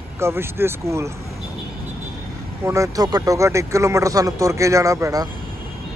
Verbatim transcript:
ਕਵਿਸ਼ ਦੇ ਸਕੂਲ। ਹੁਣ ਇੱਥੋਂ ਘੱਟੋ ਘੱਟ ਇੱਕ ਕਿਲੋਮੀਟਰ ਸਾਨੂੰ ਤੁਰ ਕੇ ਜਾਣਾ ਪੈਣਾ।